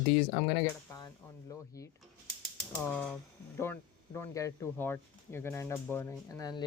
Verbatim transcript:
These I'm gonna get a pan on low heat. Uh, don't don't get it too hot. You're gonna end up burning. And then